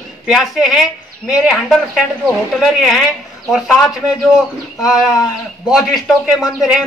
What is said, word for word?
प्यासे हैं। मेरे हंड्रेड परसेंट जो होटलर हैं और साथ में जो बौद्धिस्टों के मंदिर हैं,